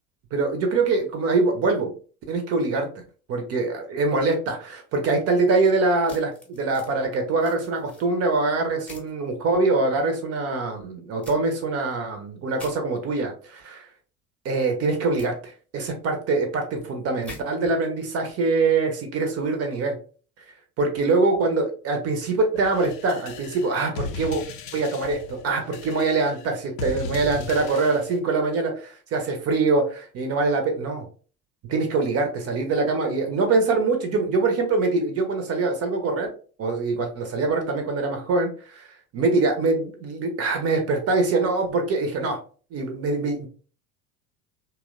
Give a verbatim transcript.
Pero yo creo que, como ahí vu- vuelvo, tienes que obligarte, porque es molesta, porque ahí está el detalle de la, de la, de la, para que tú agarres una costumbre o agarres un, un hobby o agarres una, o tomes una, una cosa como tuya, eh, tienes que obligarte. Esa es parte, es parte fundamental del aprendizaje si quieres subir de nivel. Porque luego cuando al principio te va a molestar, al principio, ah, ¿por qué vo- voy a tomar esto? Ah, ¿por qué me voy a levantar? Si te- me voy a levantar a correr a las cinco de la mañana, se hace frío y no vale la pena. No, tienes que obligarte a salir de la cama y no pensar mucho. Yo, yo por ejemplo, me tir- yo cuando salía, salgo a correr, o, y cuando salía a correr también cuando era más joven, me, tira, me, ah, me despertaba y decía, no, ¿por qué? Y dije, no. Y me, me-